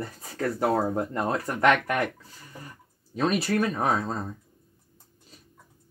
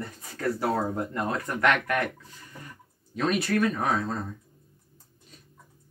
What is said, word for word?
That's Gazdora, but no, it's a backpack. You don't need treatment? Alright, whatever.